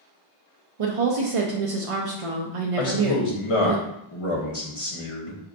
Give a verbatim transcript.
What Halsey said to Missus Armstrong I I never knew. suppose not, Robinson sneered.